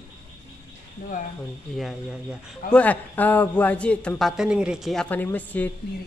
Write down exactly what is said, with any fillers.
doang. Oh, iya iya iya. Oh. Bu eh, uh, Bu Haji tempatnya nih Riki apa nih masjid? Nih